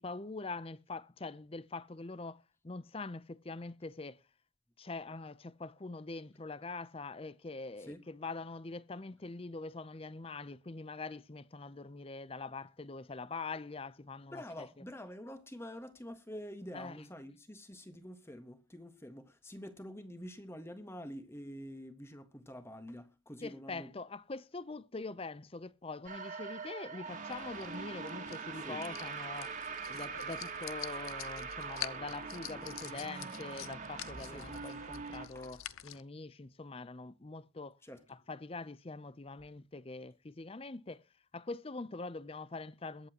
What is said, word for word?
paura nel fa cioè del fatto che loro non sanno effettivamente se c'è uhm, c'è qualcuno dentro la casa e che Sì. che vadano direttamente lì dove sono gli animali e quindi magari si mettono a dormire dalla parte dove c'è la paglia, si fanno una Brava, specie brava, è un'ottima è un'ottima f idea, Eh. sai? Sì, sì, sì, ti confermo, ti confermo. Si mettono quindi vicino agli animali e vicino appunto alla paglia, così non hanno Perfetto. A questo punto io penso che poi, come dicevi te, li facciamo dormire, comunque si Sì. riposano da da tutto insomma da dalla fuga precedente, dal fatto che Sì. avevano poi incontrato i nemici, insomma erano molto Certo. affaticati sia emotivamente che fisicamente. A questo punto però dobbiamo fare entrare un